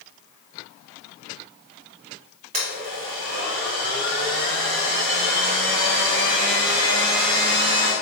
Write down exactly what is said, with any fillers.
(no speech)